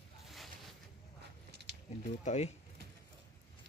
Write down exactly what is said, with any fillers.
Induta eh.